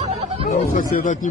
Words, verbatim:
Sociedade